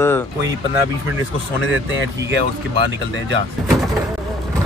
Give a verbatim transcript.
कोई नहीं, पंद्रह बीस मिनट इसको सोने देते हैं, ठीक है, और उसके बाद निकलते हैं जहाँ से।